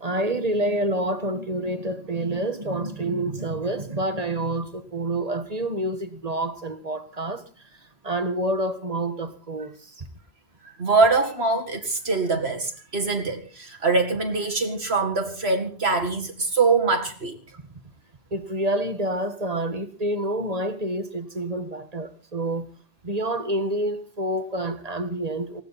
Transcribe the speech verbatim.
I rely a lot on curated playlist on streaming service, but I also follow a few music blogs and podcasts and word of mouth, of course. Word of mouth is still the best, isn't it? A recommendation from the friend carries so much weight. It really does, and if they know my taste, it's even better. So, beyond indie folk and ambient,